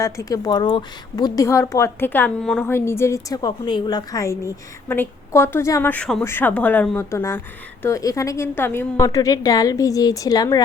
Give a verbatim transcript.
থেকে বড় বুদ্ধি হওয়ার পর থেকে আমি মনে হয় নিজের ইচ্ছা কখনো এগুলো খাইনি। মানে কত যে আমার সমস্যা বলার মতো না। তো এখানে কিন্তু আমি মটরের ডাল ভিজিয়েছিলাম